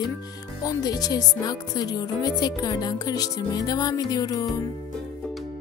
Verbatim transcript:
Onu da içerisine aktarıyorum ve tekrardan karıştırmaya devam ediyorum.